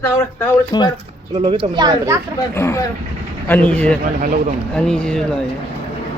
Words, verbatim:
아니지 아니지 나이